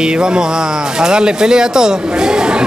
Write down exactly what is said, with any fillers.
Y vamos a, a darle pelea a todo.